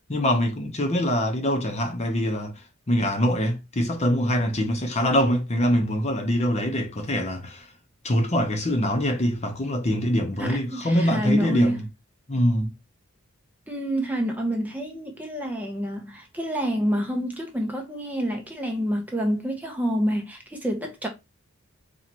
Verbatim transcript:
Nhưng mà mình cũng chưa biết là đi đâu chẳng hạn, tại vì là mình ở Hà Nội ấy, thì sắp tới mùng hai tháng chín nó sẽ khá là đông ấy, thành ra mình muốn, gọi là, đi đâu đấy để có thể là trốn khỏi cái sự náo nhiệt đi và cũng là tìm địa điểm mới À, thì không biết bạn Hà thấy địa Nội điểm à? ừm, Ừm, Hà Nội mình thấy như cái làng à, cái làng mà hôm trước mình có nghe là cái làng mà gần với cái hồ mà cái sự tích trật